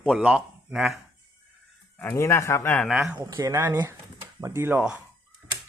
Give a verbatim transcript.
ปลดล็อกนะอันนี้นะครับอ่านะโอเคนะอันนี้บัดดี้รอ